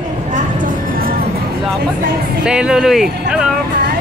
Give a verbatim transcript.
Say hello, Louis. Hello.